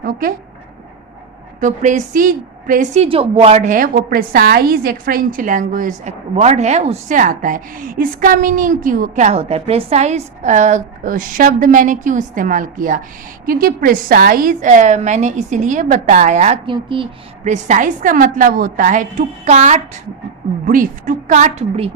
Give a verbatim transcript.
Okay, तो प्रेसी प्रेसी जो word है वो प्रेसाइज एक फ्रेंच लैंग्वेज वर्ड है उससे आता है। इसका मीनिंग क्यों क्या होता है? प्रेसाइज शब्द मैंने क्यों इस्तेमाल किया? क्योंकि प्रेसाइज मैंने इसलिए बताया क्योंकि प्रेसाइज का मतलब होता है टू काट ब्रीफ, टू काट ब्रीफ